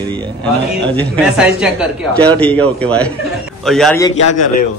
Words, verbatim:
मैं size check करके आ। चलो ठीक है, ओके बाय। और यार ये क्या कर रहे हो?